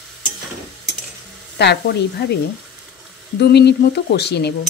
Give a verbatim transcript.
তারপর এইভাবে দু মিনিট মতো কষিয়ে নেব।